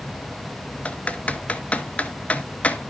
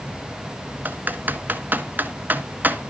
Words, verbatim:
(no speech)